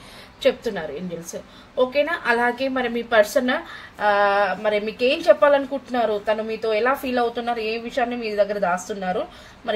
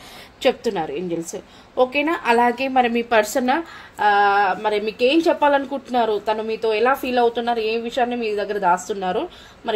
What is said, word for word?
చెప్తున్నారు ఏంజల్స్. ఓకేనా? అలాగే మరి మీ పర్సన్ మరి మీకు ఏం చెప్పాలనుకుంటున్నారు, తను మీతో ఎలా ఫీల్ అవుతున్నారు, ఏ విషయాన్ని మీ దగ్గర దాస్తున్నారు, మరి